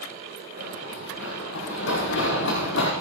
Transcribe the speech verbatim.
(no speech)